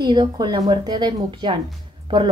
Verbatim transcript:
con la muerte de Mukyan,